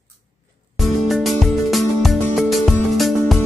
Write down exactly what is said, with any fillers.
(no speech)